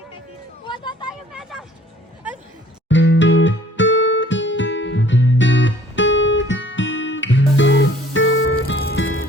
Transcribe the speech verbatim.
Wala tayo, Mela!